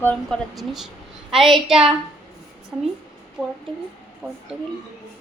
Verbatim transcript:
গরম করার জিনিস। আর এটা আমি পড়ার টেবিল পড়ার টেবিল